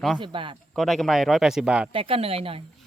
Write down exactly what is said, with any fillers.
เนาะก็ได้กำไรร้อยแปดสิบบาทแต่ก็เหนื่อยหน่อย